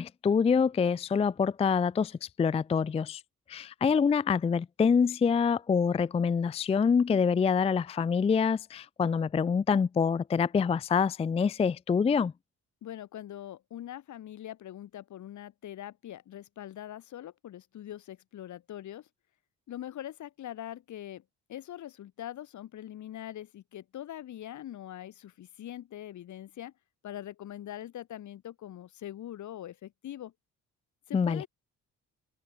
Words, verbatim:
Estudio que solo aporta datos exploratorios. ¿Hay alguna advertencia o recomendación que debería dar a las familias cuando me preguntan por terapias basadas en ese estudio? Bueno, cuando una familia pregunta por una terapia respaldada solo por estudios exploratorios, lo mejor es aclarar que esos resultados son preliminares y que todavía no hay suficiente evidencia para recomendar el tratamiento como seguro o efectivo. Se puede Vale.